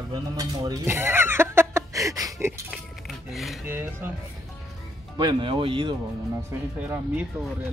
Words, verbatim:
Yo no me morí. Porque dije que eso. Bueno, he oído, no sé si será mito o realidad.